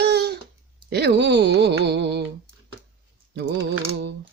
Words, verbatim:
Eh oh, oh, oh, oh.